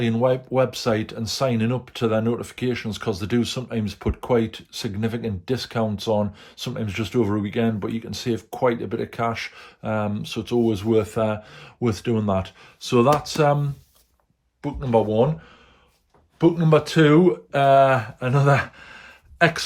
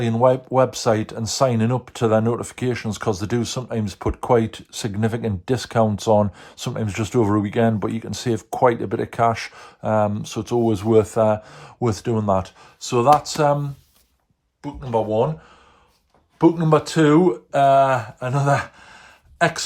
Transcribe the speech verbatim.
website and signing up to their notifications, because they do sometimes put quite significant discounts on, sometimes just over a weekend, but you can save quite a bit of cash. Um, so it's always worth uh, worth doing that. So that's um, book number one. Book number two, uh, another